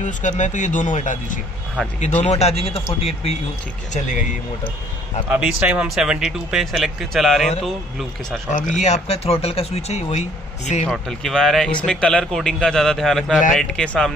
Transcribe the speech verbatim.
Use करना है तो ये दोनों हटा दीजिए। हाँ जी, ये दोनों हटा देंगे तो अड़तालीस पे यूज चलेगा ये मोटर। अभी इस टाइम हम बहत्तर पे सेलेक्ट चला रहे हैं तो ब्लू के साथ शॉर्ट। अब ये आपका थ्रोटल का स्विच है, वही सेम थ्रोटल की वायर है। इसमें कलर कोडिंग का ज्यादा ध्यान रखना, रेड के सामने